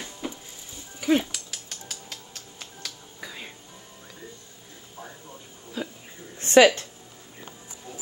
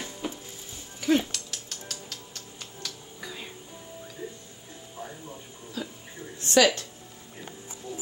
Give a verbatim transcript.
Come here. Come here. Look. Sit.